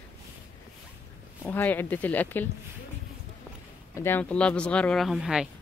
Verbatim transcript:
وهاي عدة الأكل، ودائما طلاب صغار وراهم هاي.